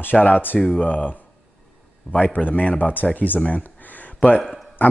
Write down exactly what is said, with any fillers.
Shout out to uh, Viper, the man about tech. He's the man. But